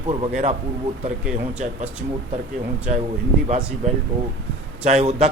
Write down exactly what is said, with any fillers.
वगैरह पूर्वोत्तर के हों, चाहे पश्चिमोत्तर के हों, चाहे वो हिंदी भाषी बेल्ट हो, चाहे वो